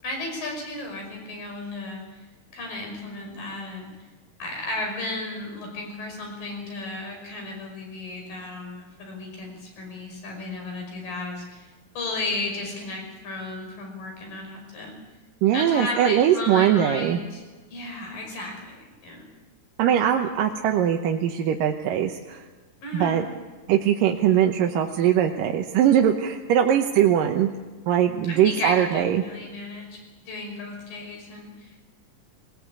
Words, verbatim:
I think so too. I think being able to kind of implement that, and I, I've been looking for something to kind of alleviate that um, for the weekends for me. So being able to do that is fully disconnect from from work and not have to not to Yes, have at it least on my one day. mind. Yeah, exactly. Yeah. I mean, I I totally think you should do both days, but Mhm. if you can't convince yourself to do both days, then do, then at least do one. Like I do think I could Saturday. definitely manage doing both days and